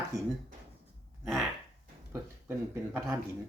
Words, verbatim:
หินอ่าเป็นเป็นพระธาตุหิน